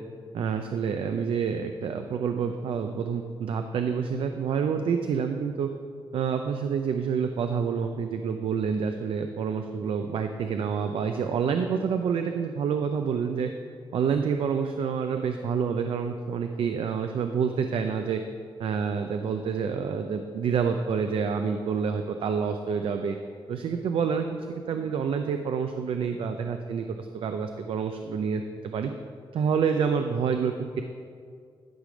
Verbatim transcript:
আ আসলে আমি যে একটা প্রকল্প ভা প্রথম ধাপটা নিবো সেটা ভয়ের মধ্যেই ছিলাম। কিন্তু আ আপনার সাথে যে বিষয়গুলো কথা বললাম, আপনি যেগুলো বললেন যে আসলে পরামর্শগুলো বাহির থেকে নেওয়া বা এই যে অনলাইনের কথাটা বললেন, এটা কিন্তু ভালো কথা বললেন যে অনলাইন থেকে পরামর্শ নেওয়াটা বেশ ভালো হবে। কারণ হচ্ছে অনেকেই আ অনেক সময় বলতে চায় না যে আ যে বলতে যে আ যে দ্বিধাবোধ করে যে আমি করলে হয়তো তার লস হয়ে যাবে। তো সেক্ষেত্রে বলে না। কিন্তু সেক্ষেত্রে আমি যদি অনলাইন থেকে পরামর্শগুলো নেই বা দেখা যাচ্ছে নিকটস্থ কারো কাছ থেকে পরামর্শগুলো নিয়ে নিতে পারি। তাহলে যে আমার ভয়গুলো একটু কে